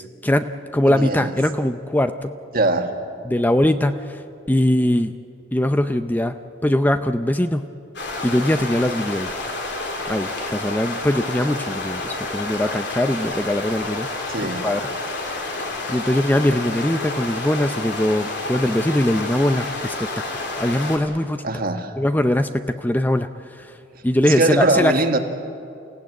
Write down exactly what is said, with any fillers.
que eran como la mitad, eran como un cuarto Ya. de la bolita. Y, y yo me acuerdo que un día, pues yo jugaba con un vecino y yo un día tenía las minions ahí, casualmente, pues yo tenía muchos minions, porque no era tan caro y me regalaron algunos. Sí. Para- Y entonces yo tenía mi riñonerita con mis bolas y llegó pues del vecino y le di una bola espectacular. Habían bolas muy bonitas. Yo Ajá. me acuerdo, era espectacular esa bola. Y yo le Es dije, que se ese la, se recuerdo muy la, lindo.